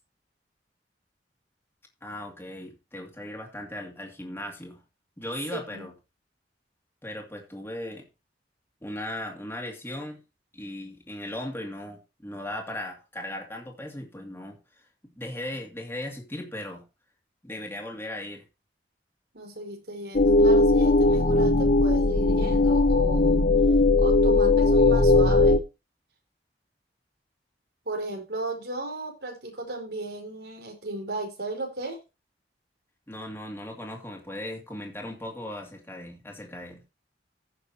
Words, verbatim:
Ah, ok. Te gusta ir bastante al, al gimnasio. Yo iba, Sí. pero, pero pues tuve una, una lesión y en el hombro y no, no daba para cargar tanto peso y pues no, dejé de, dejé de asistir, pero debería volver a ir. No seguiste yendo. Claro, si ya te mejoraste, puedes seguir yendo o, o tomar pesos más suaves. Por ejemplo, yo practico también stream bike. ¿Sabes lo que es? No, no, no lo conozco. ¿Me puedes comentar un poco acerca de, acerca de él?